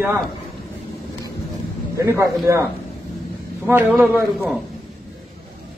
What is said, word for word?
எண்ணி பார்க்கலையா? சுமார் எவ்வளவு ரூபாய் இருக்கும்?